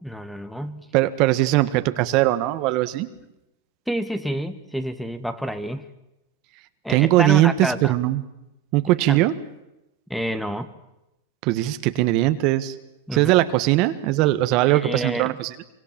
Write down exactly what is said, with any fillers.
No, no, no. Pero, pero sí es un objeto casero, ¿no? O algo así. Sí, sí, sí, sí, sí, sí, va por ahí. Eh, Tengo está en una dientes, pero casa. no. ¿Un Está- cuchillo? Eh, no. Pues dices que tiene dientes. O sea, ¿es de la Ujú. cocina? ¿Es del- o sea, algo que puedes encontrar en una Eh, cocina?